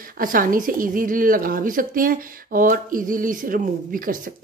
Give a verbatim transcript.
आसानी से इजीली लगा भी सकते हैं और इजीली इसे रिमूव भी कर सकते हैं।